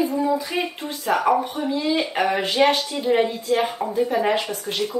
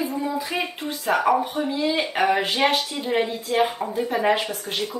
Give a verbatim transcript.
Je vais vous montrer tout ça. En premier, euh, j'ai acheté de la litière en dépannage parce que j'ai